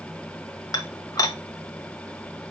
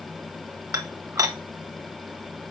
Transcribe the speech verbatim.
(no speech)